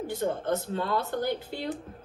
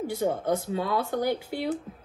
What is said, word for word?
just a, a small select few.